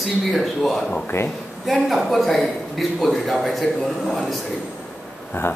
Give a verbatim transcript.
C B and so on. Okay. Then of course I disposed it of. I said no, no, no, unnecessary. Uh-huh.